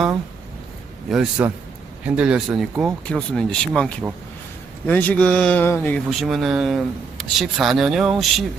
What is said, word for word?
열선, 핸들 열선 있고 키로수는 이제 십만 킬로. 연식은 여기 보시면은 십사 년형